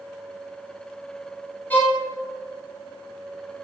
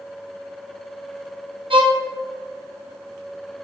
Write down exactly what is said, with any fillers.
(no speech)